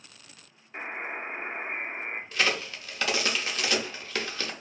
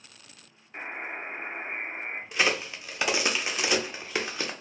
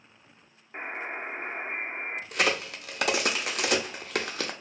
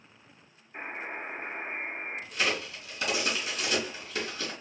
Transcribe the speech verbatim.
(no speech)